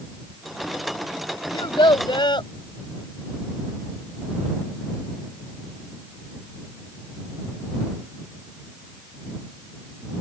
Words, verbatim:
Go, girl.